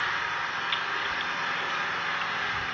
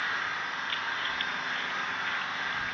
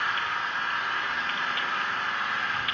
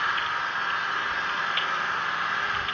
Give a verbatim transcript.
(no speech)